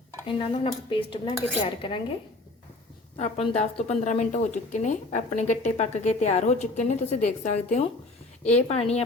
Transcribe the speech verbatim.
ਇਹਨਾਂ ਦਾ ਹੁਣ ਆਪਾਂ ਪੇਸਟ ਬਣਾ ਕੇ ਤਿਆਰ ਕਰਾਂਗੇ। ਆਪਾਂ ਨੂੰ ਦਸ ਤੋਂ ਪੰद्रह ਮਿੰਟ ਹੋ ਚੁੱਕੇ ਨੇ, ਆਪਣੇ ਗੱਟੇ ਪੱਕ ਕੇ ਤਿਆਰ ਹੋ ਚੁੱਕੇ ਨੇ। ਤੁਸੀਂ ਦੇਖ ਸਕਦੇ ਹੋ ਇਹ ਪਾਣੀ